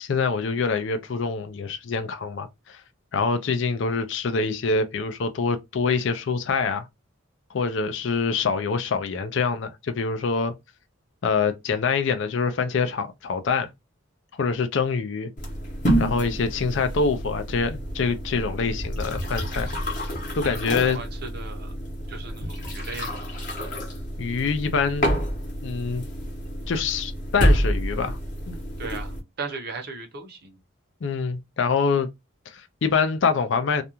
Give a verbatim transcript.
现在我就越来越注重饮食健康嘛，然后最近都是吃的一些，比如说多多一些蔬菜啊，或者是少油少盐这样的，就比如说，呃，简单一点的就是番茄炒炒蛋，或者是蒸鱼，然后一些青菜豆腐啊，这这这种类型的饭菜，就感觉喜欢吃的就是那种鱼类的，鱼一般，嗯，就是淡水鱼吧。对啊，淡水鱼还是鱼都行。嗯，然后一般大统华卖